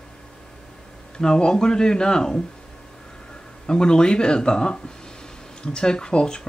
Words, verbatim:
Now what I'm going to do now, I'm going to leave it at that and take a photograph